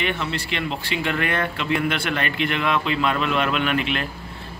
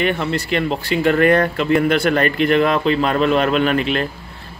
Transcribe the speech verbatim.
हम इसकी अनबॉक्सिंग कर रहे हैं, कभी अंदर से लाइट की जगह कोई मार्बल वार्बल ना निकले।